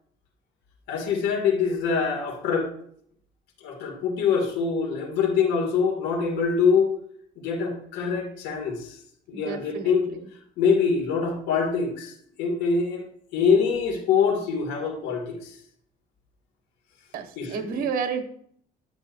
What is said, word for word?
As you said, it is uh, after after put your soul, everything also not able to get a correct chance. We are getting Definitely. maybe lot of politics. In, in any sports, you have a politics. Yes. If Everywhere it